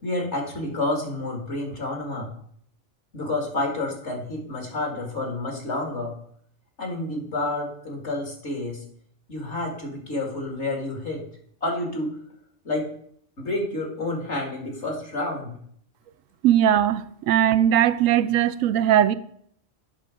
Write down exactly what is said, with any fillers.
We are actually causing more brain trauma because fighters can hit much harder for much longer. And in the Barkal stays, you had to be careful where you hit, or you to like break your own hand in the first round. Yeah, and that leads us to the heavy